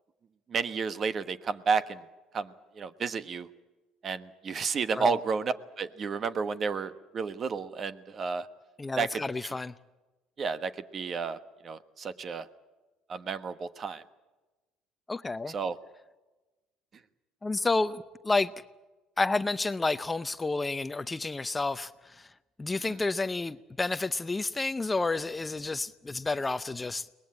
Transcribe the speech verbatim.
many years later they come back and come, you know, visit you, and you see them all Right. grown up, but you remember when they were really little, and uh, Yeah, that that's could gotta be fun. yeah, that could be uh, you know, such a a memorable time. Okay. So And so, like, I had mentioned, like, homeschooling and or teaching yourself. Do you think there's any benefits to these things, or is it is it just it's better off to just